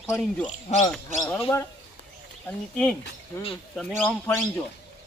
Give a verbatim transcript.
ફરીને જો. હા બરોબર. અને નીતિન તમે આમ ફરીને જો.